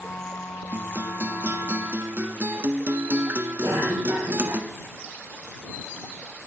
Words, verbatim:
(no speech)